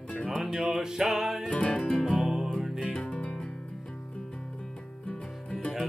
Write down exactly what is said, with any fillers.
Turn on your shine in the morning.